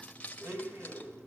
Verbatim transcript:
Thank you.